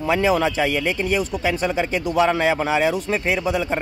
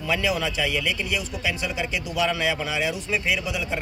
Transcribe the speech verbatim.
मान्य होना चाहिए, लेकिन ये उसको कैंसिल करके दोबारा नया बना रहे हैं और उसमें फेरबदल कर